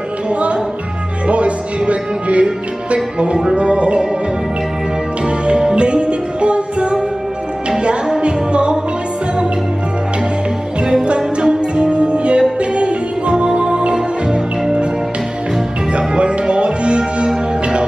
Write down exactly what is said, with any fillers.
愛是永遠的無奈。你的開心也令我開心，緣分中跳躍悲哀。因為我依依留